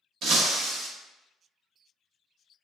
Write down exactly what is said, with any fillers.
(no speech)